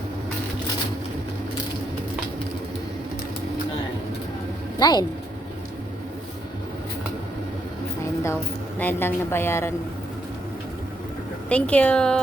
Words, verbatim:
Nine. Nine daw. Nine lang na bayaran. Thank you.